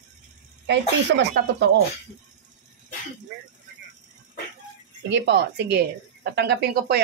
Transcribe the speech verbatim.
Kahit piso basta totoo. Sige po, sige. Tatanggapin ko po yan.